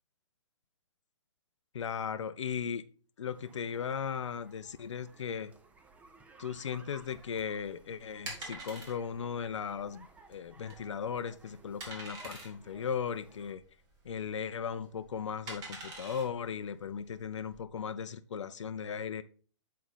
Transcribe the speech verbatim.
Claro, y lo que te iba a decir es que tú sientes de que eh, si compro uno de los eh, ventiladores que se colocan en la parte inferior y que eleva un poco más la computadora y le permite tener un poco más de circulación de aire,